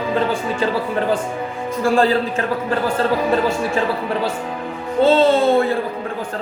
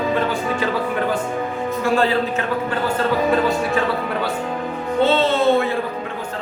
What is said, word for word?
Barabasını kere bakın barabas. Şuradan yerinde kere bakın barabas. Yere bakın barabasını kere bakın barabas. Oo yere bakın barabas.